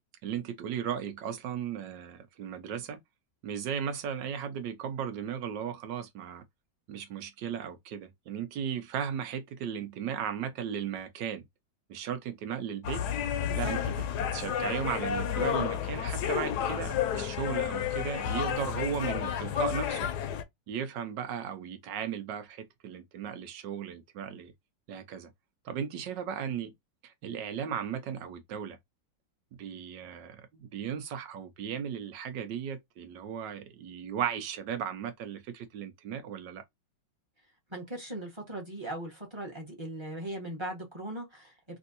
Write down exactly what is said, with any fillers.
اللي أنتِ تقولي رأيِك أصلًا آآ في المدرسة، مش زي مثلًا أي حد بيكبّر دماغه اللي هو خلاص ما مش مشكلة أو كده، يعني أنتِ فاهمة حتّة الانتماء عامةً للمكان، مش شرط انتماء للبيت، لأ أنتِ بتشجعيهم على الانتماء للمكان، حتى بعد كده في الشغل أو كده يقدر هو من تلقاء نفسه يفهم بقى أو يتعامل بقى في حتّة الانتماء للشغل، الانتماء ل لهكذا. طَب أنتِ شايفة بقى إن الإعلام عامةً أو الدولة بي بينصح أو بيعمل الحاجة ديّة اللي هو يوعّي الشباب عامةً لفكرة الانتماء والّا لأ؟ ما انكرش إن الفترة دي أو الفترة القدي اللي هي من بعد كورونا